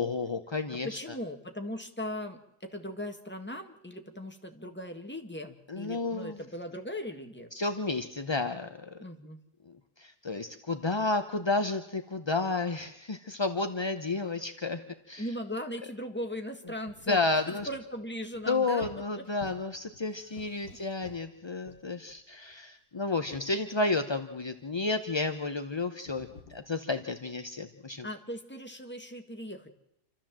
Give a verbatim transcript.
О, А конечно. почему? Потому что это другая страна или потому что это другая религия? Или, ну, Ну, это была другая религия? все вместе, да. Мгм. М, то есть: "Куда, куда же ты, куда, свободная девочка?" Не могла найти другого иностранца, Да, ну который поближе нам, да? что, ну да, ну что тебя в Сирию тянет? Это ж ну, в общем, всё не твое там будет. Нет, я его люблю, всё, отстаньте от меня все. В общем, А, то есть ты решила еще и переехать?